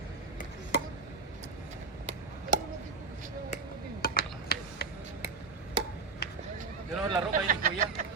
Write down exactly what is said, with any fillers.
Yo no la ropa ahí, ya.